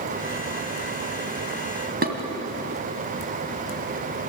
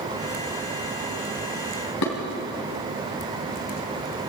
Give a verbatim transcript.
(no speech)